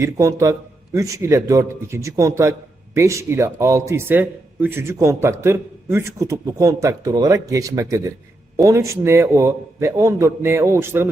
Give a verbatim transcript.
bir kontak, üç ile dört ikinci kontak, beş ile altı ise üçüncü kontaktır. üç kutuplu kontaktör olarak geçmektedir. on üç N O ve on dört N O uçlarımız